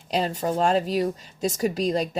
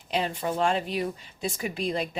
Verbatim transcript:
And for a lot of you, this could be like